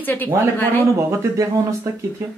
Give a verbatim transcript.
उहाँले पढाउनु भएको त्यो देखाउनुस् त के थियो?